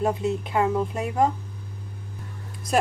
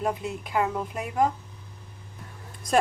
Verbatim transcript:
lovely caramel flavour.